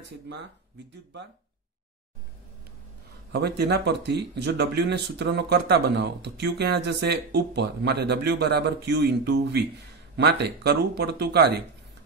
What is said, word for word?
छेदमा विद्युत भार। હવે તેના પરથી જો W ને સૂત્રનો કરતા બનાવો તો Q ક્યાં જશે ઉપર, માટે W બરાબર Q ઇન્ટુ V। માટે કરવું પડતું કાર્ય